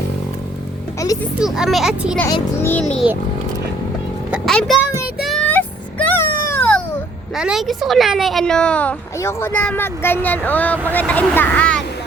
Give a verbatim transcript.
And this is uh, my Athena and Lily. I'm going to school! Nanay, gusto ko nanay ano. Ayoko na mag-ganyan o oh, pakita yung daan.